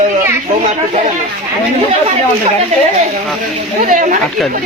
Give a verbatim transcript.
আচ্ছা